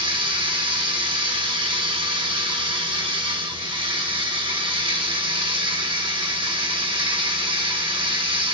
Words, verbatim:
(no speech)